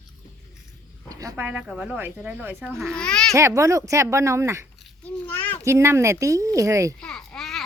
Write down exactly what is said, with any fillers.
แล้วไปแล้วก็ว่าลอยจะได้ลอยเช้าหาแซ่บบ่ลูกแซ่บบ่นมน่ะกินน้ำกินน้ำเนี่ยตีเฮ้ย